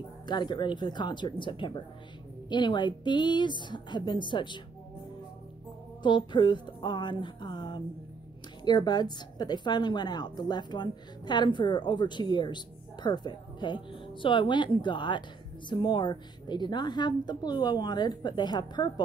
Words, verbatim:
got to get ready for the concert in September. Anyway, these have been such foolproof on um, earbuds, but they finally went out. The left one, I've had them for over two years. Perfect. Okay, so I went and got some more. They did not have the blue I wanted, but they have purple.